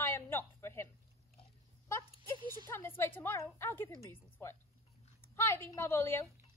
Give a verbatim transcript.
I am not for him. But if he should come this way tomorrow, I'll give him reasons for it. Hie thee, Malvolio.